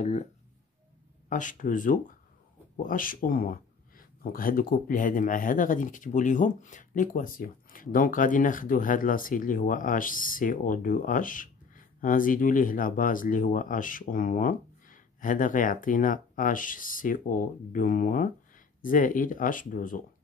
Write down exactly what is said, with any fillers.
اش دوزو و اش او موان. دونك هاد الكوبل هذا مع هذا غادي نكتبوا ليهم ليكواسيون. دونك غادي ناخذوا هاد لاسيد اللي هو اش سي او دو اش، غنزيدوا ليه لا باز اللي هو اش او موان، هذا غيعطينا اش سي او دو موان زائد اش دوزو.